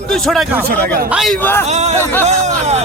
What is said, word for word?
দুশো টাকা।